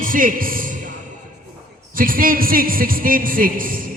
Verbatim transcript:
six. sixteen six, sixteen six.